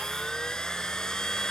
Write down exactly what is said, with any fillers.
(no speech)